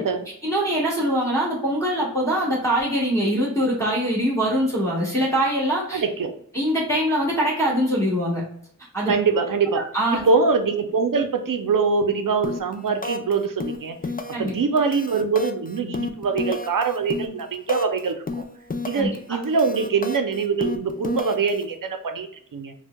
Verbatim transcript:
இன்னொன்னு என்ன சொல்லுவாங்கன்னா, அந்த பொங்கல் அப்பதான் அந்த காய்கறிங்க இருபத்தி ஒரு காய்கறியும் வரும்ன்னு சொல்லுவாங்க. சில காயெல்லாம் கிடைக்கும். இந்த டைம்ல வந்து கிடைக்காதுன்னு சொல்லிருவாங்க. அது கண்டிப்பா, கண்டிப்பா. ஆ இப்போ நீங்க பொங்கல் பத்தி இவ்ளோ விரிவா ஒரு சாம்பாருக்கே இவ்ளோ இது சொன்னீங்க. அப்ப கண்டிப்பா, தீபாவளின்னு வரும்போது இன்னும் இனிப்பு வகைகள், கார வகைகள் நெறைய வகைகள் இருக்கும். இது கண்டிப்பா. இதுல உங்களுக்கு என்ன நினைவுகள்? உங்க குடும்ப வகையா நீங்க என்னென்ன பண்ணிட்டு இருக்கீங்க?